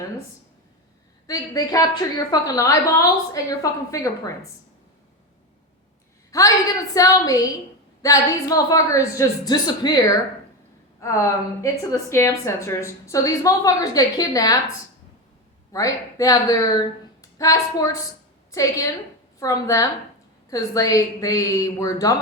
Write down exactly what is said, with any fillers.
They, they captured your fucking eyeballs and your fucking fingerprints. How are you going to tell me that these motherfuckers just disappear um, into the scam centers? So these motherfuckers get kidnapped, right? They have their passports taken from them because they, they were dumb